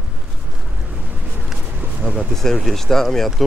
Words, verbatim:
Dobra, ty sobie już gdzieś tam, ja tu.